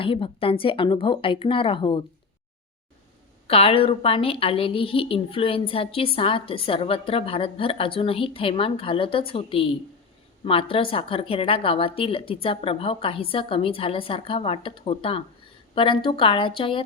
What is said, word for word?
काही भक्तांचे अनुभव ऐकणार आहोत. काळरूपाने आलेली ही इन्फ्लुएन्झाची साथ सर्वत्र भारतभर अजूनही थैमान घालतच होती. मात्र साखरखेर्डा गावातील तिचा प्रभाव काहीसा कमी झाल्यासारखा वाटत होता. परंतु काळाच्या या